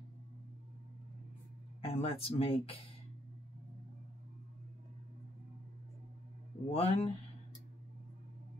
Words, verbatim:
And let's make one